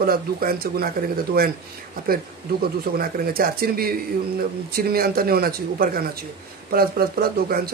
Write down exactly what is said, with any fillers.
दो का एन से गुना करेंगे तो दो एन, और फिर दो को दो से गुना करेंगे चार। चिन्ह भी चिन्ह में अंतर नहीं होना चाहिए, ऊपर का आना चाहिए। प्लस प्लस प्लस दो का एन